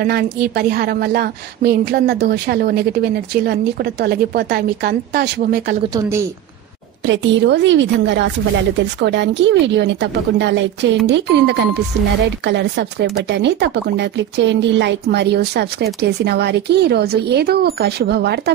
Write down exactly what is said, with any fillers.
ఈ పరిహారం వల్ల మీ ఇంట్లో ఉన్న దోషాలు, నెగటివ్ ఎనర్జీలు అన్ని కూడా తొలగిపోతాయి. మీకు అంతా శుభమే కలుగుతుంది. ప్రతిరోజు ఈ విధంగా రాశి ఫలాలు తెలుసుకోవడానికి వీడియోని తప్పకుండా లైక్ చేయండి. క్రింద కనిపిస్తున్న రెడ్ కలర్ సబ్స్క్రైబ్ బటన్ ని తప్పకుండా క్లిక్ చేయండి. లైక్ మరియు సబ్స్క్రైబ్ చేసిన వారికి ఈ రోజు ఏదో ఒక శుభవార్త